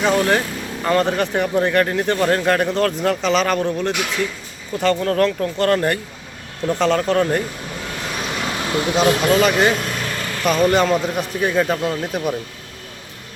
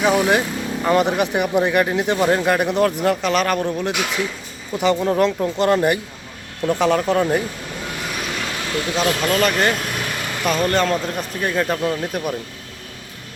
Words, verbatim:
তাহলে আমাদের কাছ থেকে আপনারা এই গাড়ি নিতে পারেন। গাড়িটা কিন্তু অরিজিনাল কালার, আবারও বলে দিচ্ছি, কোথাও কোনো রং টং করা নেই, কোনো কালার করা নেই। যদি কারো ভালো লাগে তাহলে আমাদের কাছ থেকে এই গাড়িটা আপনারা নিতে পারেন।